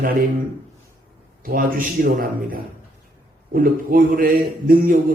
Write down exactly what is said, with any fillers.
하나님 도와주시기를 원합니다. 오늘 고혈의 능력을